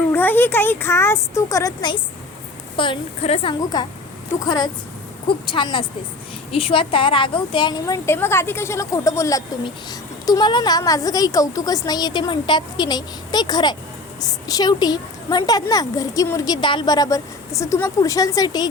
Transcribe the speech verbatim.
एवढंही काही खास तू करत नाहीस, पण खरं सांगू का, तू खरंच खूप छान नाचतेस. ईश्वाता रागवते आणि म्हणते, मग आधी कशाला खोटं बोललात तुम्ही? तुम्हाला ना माझं काही कौतुकच नाही आहे ते म्हणतात की नाही, ते खरं आहे. शेवटी म्हणतात ना, घर की मुर्गी दाल बराबर, तसं तुम्हा पुरुषांसाठी